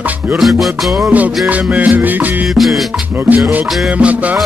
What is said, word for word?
Yo recuerdo lo que me dijiste, no quiero que matar.